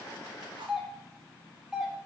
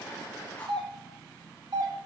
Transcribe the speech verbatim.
(no speech)